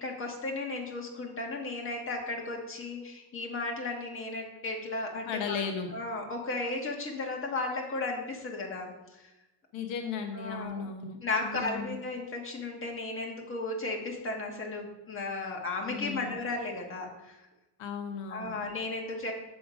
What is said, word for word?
ఇక్కడికొస్తేనే నేను చూసుకుంటాను. నేనైతే అక్కడికొచ్చి ఈ మాటలన్నీ నేను ఎట్ ఎట్లా అంటే మా పడలేను. ఆ! ఒక ఏజొచ్చిన తర్వాత వాళ్ళకి కూడా అనిపిస్తది గదా! నిజంగా అండి. ఆ! అవునవును. నా కాలు హ్మ్. మీద ఇన్ఫెక్షన్ ఉంటే నేనెందుకు చేపిస్తానసలు. ఆహ్, ఆమెకి హ్మ్. మనవరాలే గదా! అవును. ఆ! అవును. నేనెందుకు చే